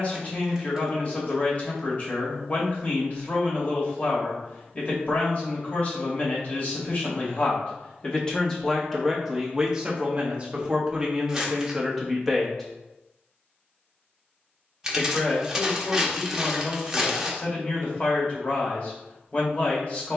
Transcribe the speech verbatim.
Ascertain if your oven is of the right temperature, when cleaned, throw in a little flour; if it browns in the course of a minute, it is sufficiently hot; if it turns black directly, wait several minutes before putting in the things that are to be baked. Take bread, fill a quart of lukewarm milk with it, set it near the fire to rise; when light, scald